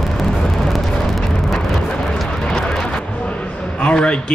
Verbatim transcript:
All right.